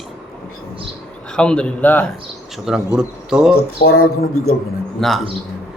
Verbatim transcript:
আলহামদুলিল্লাহ। সুতরাং গুরুত্ব পড়ার কোনো বিকল্প নেই না।